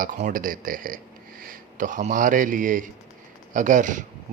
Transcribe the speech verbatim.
घोंट देते हैं। तो हमारे लिए अगर